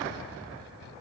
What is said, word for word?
(no speech)